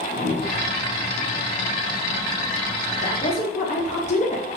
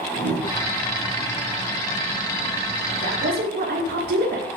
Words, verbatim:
That wasn't what I want to do.